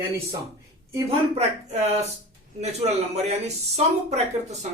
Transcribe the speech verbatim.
यानी सम, even natural number यानी सम प्राकृत संख्या